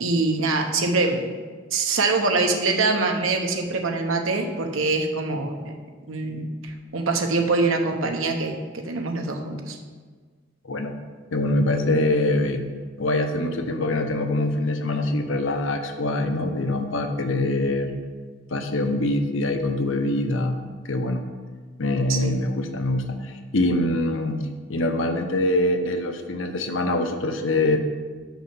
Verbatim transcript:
Y nada, siempre, salvo por la bicicleta, más medio que siempre con el mate, porque es como un, un pasatiempo y una compañía que, que tenemos los dos juntos. Bueno, que bueno, me parece guay. Hace mucho tiempo que no tengo como un fin de semana así relax, guay, no irnos a un parque, leer, paseo en bici ahí con tu bebida, que bueno, me, me gusta, me gusta. Y, y normalmente en los fines de semana vosotros... Eh,